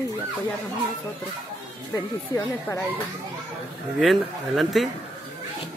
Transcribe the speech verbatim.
Y apoyarnos a nosotros. Bendiciones para ellos. Muy bien, adelante.